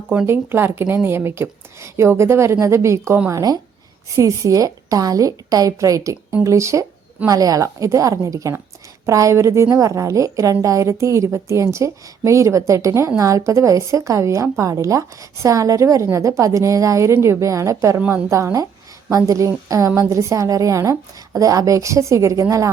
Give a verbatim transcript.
Accounting ക്ലർക്കിനെ നിയമിക്കും. യോഗ്യത വരുന്നത് ബി കോം ആണ്. C C A, Tally, type writing, English, Malayalam ഇത് അറിഞ്ഞിരിക്കണം. പ്രായപരിധി എന്ന് പറഞ്ഞാൽ രണ്ടായിരത്തി ഇരുപത്തി അഞ്ച് മെയ് ഇരുപത്തെട്ടിന് നാൽപ്പത് വയസ്സ് കവിയാൻ പാടില്ല. സാലറി വരുന്നത് പതിനേഴായിരം രൂപയാണ്. Per മന്താണ്, monthly monthly സാലറിയാണ്. അത് അപേക്ഷ സ്വീകരിക്കുന്ന